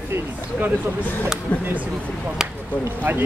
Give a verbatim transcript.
Скажется,